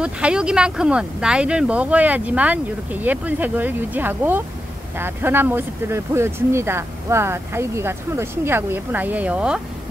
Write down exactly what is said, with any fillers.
다육이만큼은 나이를 먹어야지만 이렇게 예쁜 색을 유지하고 자, 변한 모습들을 보여줍니다. 와, 다육이가 참으로 신기하고 예쁜 아이예요.